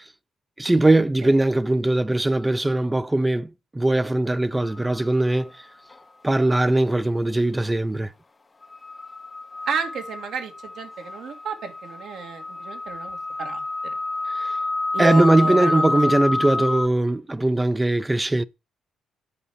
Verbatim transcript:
Sì, poi dipende anche appunto da persona a persona un po' come vuoi affrontare le cose, però secondo me parlarne in qualche modo ti aiuta sempre. Anche se magari c'è gente che non lo fa perché non è semplicemente non ha questo carattere. Io Eh beh, ma dipende anche non un ho po' come ti questo hanno abituato appunto anche cresce